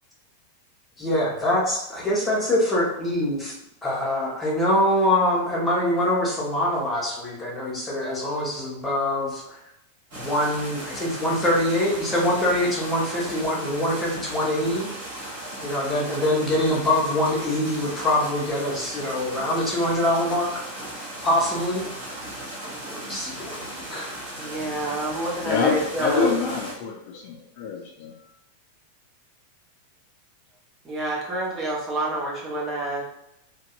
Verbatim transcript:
Yeah, that's, I guess that's it for Eve. Uh, I know, um, and Mara, you went over Solana last week. I know you said it as long as it's above one, I think one thirty-eight. You said one thirty-eight to one fifty-one, one fifty to one eighty. You know, then, and then getting above one eighty would probably get us, you know, around the two hundred dollar mark, possibly. Yeah, I'm looking at it. I would not put percent curves though. Yeah, currently on Solana we're showing at